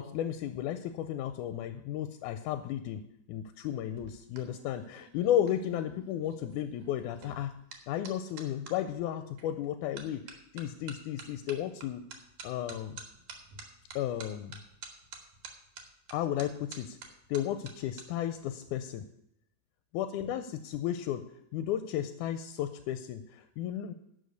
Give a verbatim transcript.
let me say, will I say coughing out or my nose, I start bleeding in through my nose? You understand? You know, originally people want to blame the boy that, ah, are you not seeing? Why did you have to pour the water away? This, this, this, this. They want to, um, um, how would I put it? They want to chastise this person. But in that situation, you don't chastise such person. You